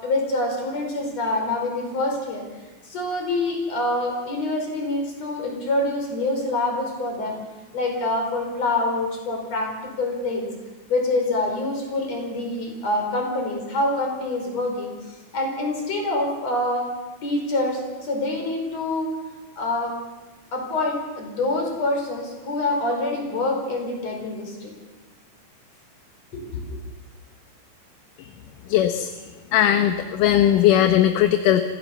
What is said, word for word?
which uh, students is uh, now in the first year. So the uh, university needs to introduce new syllabus for them, like uh, for clouds, for practical things which is uh, useful in the uh, companies, how company is working. And instead of uh, teachers, so they need to uh, appoint those persons who have already worked in the tech industry. Yes, and when we are in a critical